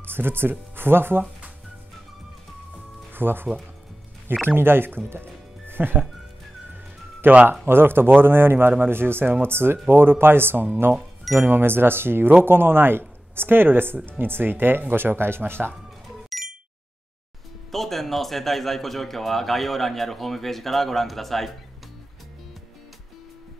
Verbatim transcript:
つるつる、ふわふわふわふわ、雪見大福みたい今日は驚くとボールのように丸々習性を持つボールパイソンの世にも珍しい鱗のないスケールレスについてご紹介しました。当店の生体在庫状況は概要欄にあるホームページからご覧ください。